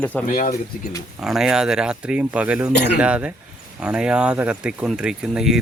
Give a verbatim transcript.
സമയാതെ കത്തിക്കുന്നു, അണയാതെ, രാത്രിയും പകലൊന്നും ഇല്ലാതെ അണയാതെ കത്തിക്കൊണ്ടിരിക്കുന്ന ഈ